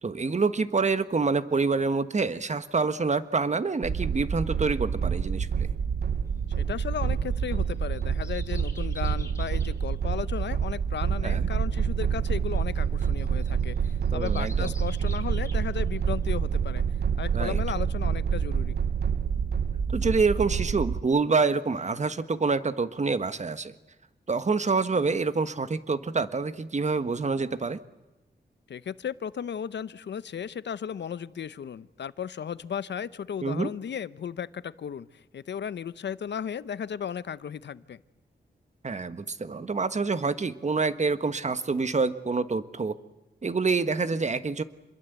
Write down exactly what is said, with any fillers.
তো এগুলো কি পরে এরকম মানে পরিবারের মধ্যে স্বাস্থ্য আলোচনার প্রাণ আনে নাকি বিভ্রান্ত তৈরি করতে পারে এই জিনিসগুলি? সেটা আসলে অনেক ক্ষেত্রেই হতে পারে। দেখা যায় যে নতুন গান বা এই যে গল্প আলোচনায় অনেক প্রাণ আনে, হ্যাঁ। কারণ শিশুদের কাছে এগুলো অনেক আকর্ষণীয় হয়ে থাকে। তবে হুম, বার্তা একদম। স্পষ্ট না হলে দেখা যায় বিভ্রান্তিও হতে পারে। তাই রাইট। খোলামেলা আলোচনা অনেকটা জরুরি। তো যদি এরকম শিশু ভুল বা এরকম আধা সত্য কোনো একটা তথ্য নিয়ে বাসায় আসে, তখন সহজভাবে এরকম সঠিক তথ্যটা তাদেরকে কিভাবে বোঝানো যেতে পারে? সেক্ষেত্রে প্রথমে ও যা শুনেছে সেটা আসলে মনোযোগ দিয়ে শুনুন, তারপর সহজ ভাষায় ছোট হুম হুম। উদাহরণ দিয়ে ভুল ব্যাখ্যাটা করুন। এতে ওরা নিরুৎসাহিত না হয়ে দেখা যাবে অনেক আগ্রহী থাকবে। হ্যাঁ, বুঝতে পারলাম। তো মাঝে মাঝে হয় কি কোনো একটা এরকম স্বাস্থ্য বিষয়ক কোনো তথ্য, এগুলি দেখা যায় যে একেকজন